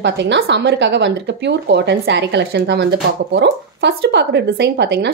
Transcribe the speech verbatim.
பாத்தீங்கன்னா சம்மருக்காக வந்திருக்க pure cotton saree collection தான் வந்து பார்க்க போறோம். ஃபர்ஸ்ட் பார்க்குற டிசைன் பாத்தீங்கன்னா